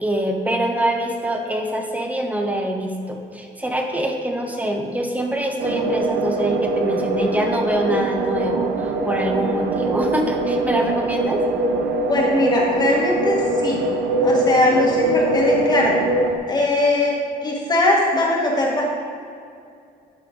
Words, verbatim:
Eh, pero no he visto esa serie, no la he visto. ¿Será que es que no sé? Yo siempre estoy entre esas dos series que te mencioné, ya no veo nada nuevo por algún motivo. ¿Me la recomiendas? Bueno, mira, realmente sí. O sea, Luis Martínez, claro. Eh, quizás vas a notar